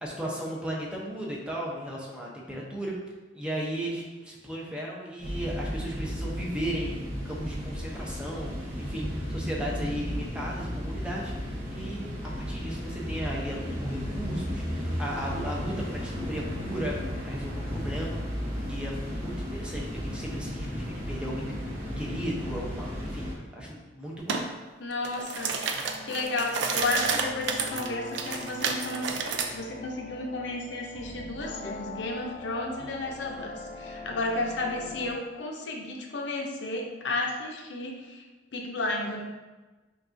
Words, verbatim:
a situação no planeta muda e tal, em relação à temperatura, e aí eles se proliferam e as pessoas precisam viver em campos de concentração, enfim, sociedades aí limitadas, comunidades, e a partir disso você tem aí recursos, a, a, a luta para descobrir a cura, para resolver o problema, e é muito interessante, porque a gente sempre se risco de perder alguém querido, alguma, enfim, acho muito bom. Nossa, que legal. Eu acho que depois dessa conversa, você, você conseguiu me convencer a assistir duas filmes, Game of Thrones e The Last of Us. Agora eu quero saber se eu consegui te convencer a assistir Peaky Blinders.